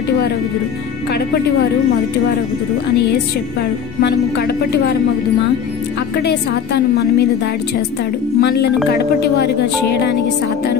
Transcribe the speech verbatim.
వారగుదురు, కడపటి వారు మొదటి వారగుదురు అని యేసు చెప్పాడు. మనము కడపటి వారమగుదుమా? అక్కడే సాతాను మన మీద దాడి చేస్తాడు. మనలను కడపటి వారిగా చేయడానికి సాతాను